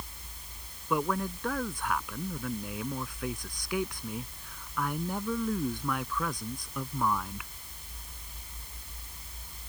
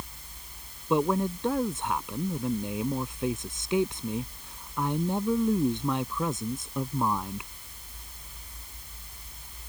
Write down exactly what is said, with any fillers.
But when it does happen that a name or face escapes me, I never lose my presence of mind.